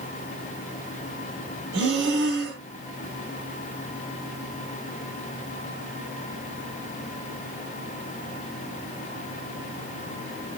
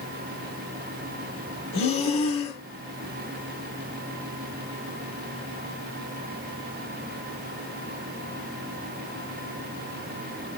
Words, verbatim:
(no speech)